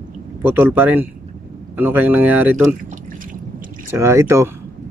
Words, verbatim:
putol pa rin. Ano kayang nangyari dun? Saka ito